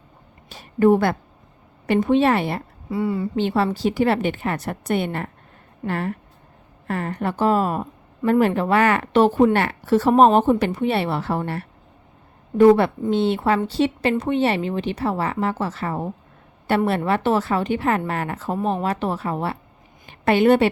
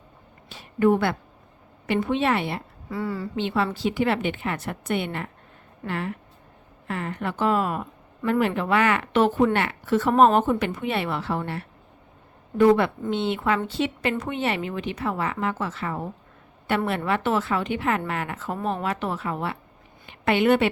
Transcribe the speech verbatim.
ดูแบบเป็นผู้ใหญ่อ่ะอืมมีความคิดที่แบบเด็ดขาดชัดเจนนะนะอ่าแล้วก็มันเหมือนกับว่าตัวคุณน่ะคือเขามองว่าคุณเป็นผู้ใหญ่กว่าเขานะดูแบบมีความคิดเป็นผู้ใหญ่มีวุฒิภาวะมากกว่าเขาแต่เหมือนว่าตัวเขาที่ผ่านมาน่ะเขามองว่าตัวเขาอะไปเรื่อยไป